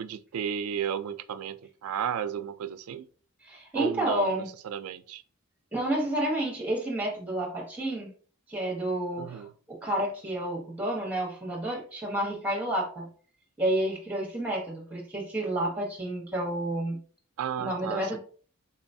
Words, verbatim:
de ter algum equipamento em casa, alguma coisa assim? Ou não Então, necessariamente? não necessariamente. Esse método Lapatin, que é do Uhum. o cara que é o dono, né, o fundador, chama Ricardo Lapa. E aí ele criou esse método, por isso que esse Lapatin, que é o Ah, nome do tá. método,